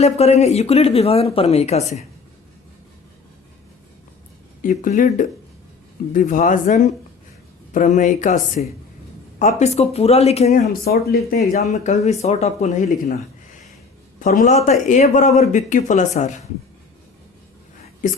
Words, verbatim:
आप करेंगे यूक्लिड विभाजन प्रमेयिका से। यूक्लिड विभाजन प्रमेयिका से आप इसको पूरा लिखेंगे, हम शॉर्ट लिखते हैं, एग्जाम में कभी भी शॉर्ट आपको नहीं लिखना है। फॉर्मूला होता है ए बराबर बी क्यू प्लस आर। इसको